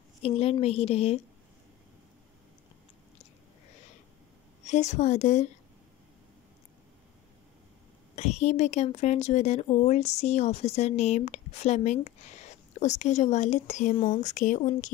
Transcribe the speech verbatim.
England में ही रहे। His father, he became friends with an old sea officer named Fleming. उसके जो वालिद थे मॉन्क्स के, उनकी